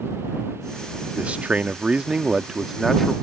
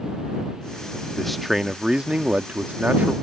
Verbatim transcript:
This train of reasoning led to its natural